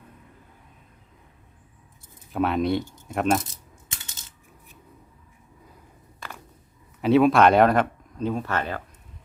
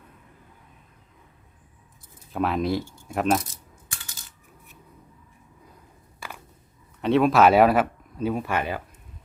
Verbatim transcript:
ประมาณนี้นะครับนะอันนี้ผมผ่าแล้วนะครับอันนี้ผมผ่าแล้ว